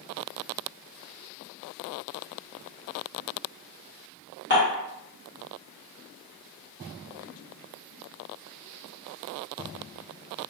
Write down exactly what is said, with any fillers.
(no speech)